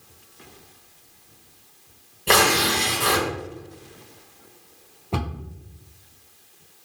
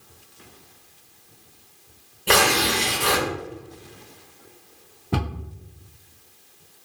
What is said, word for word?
(no speech)